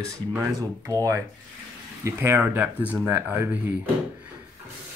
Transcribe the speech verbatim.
You may as well buy your power adapters and that over here.